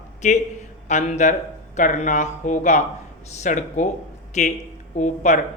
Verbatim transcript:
के अंदर करना होगा, सड़कों के ऊपर